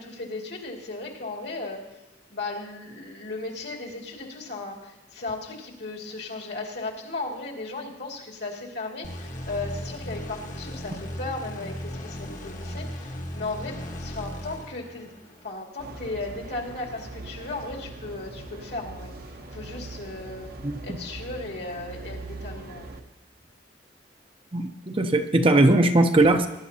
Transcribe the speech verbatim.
tout fait d'études et c'est vrai qu'en vrai, euh, bah, le métier, les études et tout, c'est un, c'est un truc qui peut se changer assez rapidement. En vrai, les gens, ils pensent que c'est assez fermé. Euh, c'est sûr qu'avec Parcoursup, ça fait peur, même avec les spécialités lycée. Mais en vrai, tant que tu es Enfin, tant que tu es déterminé à faire ce que tu veux, en vrai, tu peux, tu peux le faire. Il faut juste euh, être sûr et, euh, et être déterminé. Tout à fait. Et tu as raison, je pense que l'art,